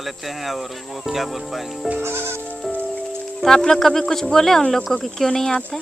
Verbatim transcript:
लेते हैं और वो क्या बोल पाएंगे। तो आप लोग कभी कुछ बोले उन लोग को कि क्यों नहीं आते?